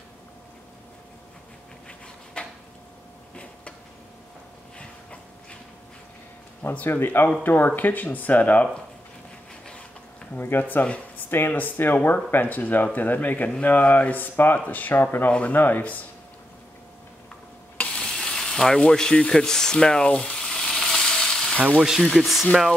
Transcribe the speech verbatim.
Once we have the outdoor kitchen set up, and we got some stainless steel workbenches out there, that'd make a nice spot to sharpen all the knives. I wish you could smell, I wish you could smell